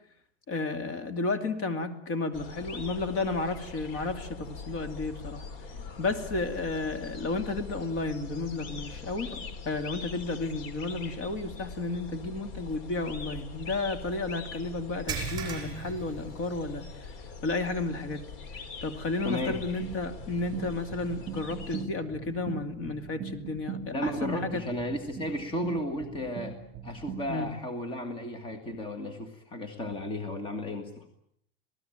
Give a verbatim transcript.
آه، دلوقتي انت معاك مبلغ حلو. المبلغ ده انا معرفش معرفش تفاصيله قد ايه بصراحة. بس آه، لو انت هتبدأ اونلاين بمبلغ مش قوي، آه، لو انت هتبدأ بيزنس بمبلغ مش قوي، يستحسن ان انت تجيب منتج وتبيعه اونلاين. ده الطريقة اللي هتكلفك بقى تخزين ولا محل ولا ايجار ولا ولا اي حاجة من الحاجات دي. طب خلينا نفترض تمام. ان انت ان انت مثلا جربت دي قبل كده وما ما نفعتش الدنيا، لا ما احسن جربتش، حاجة. انا لسه سايب الشغل وقلت اشوف بقى، مم. احاول اعمل اي حاجه كده، ولا اشوف حاجه اشتغل عليها، ولا اعمل اي مصلحه.